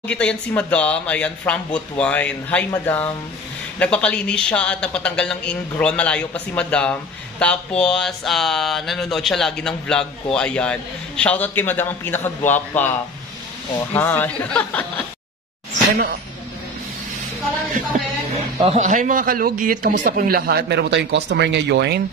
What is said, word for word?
Kita yan si Madam, ayan, from Bootwine. Hi, Madam. Nagpapalinis siya at nagpatanggal ng ingron. Malayo pa si Madam. Tapos, uh, nanonood siya lagi ng vlog ko. Ayan. Shoutout kay Madam, ang pinakagwapa. Oh, hi. Hi, oh, hi mga kalugit. Kamusta pong lahat? Meron mo tayong customer ngayon.